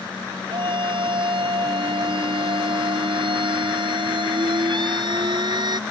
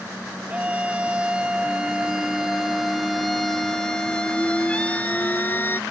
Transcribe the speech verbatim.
(no speech)